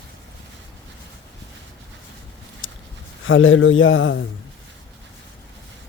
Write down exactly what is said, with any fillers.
할렐루야.